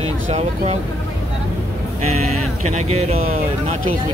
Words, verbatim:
And sauerkraut. And can I get uh, nachos with